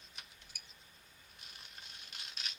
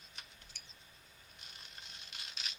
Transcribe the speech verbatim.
(no speech)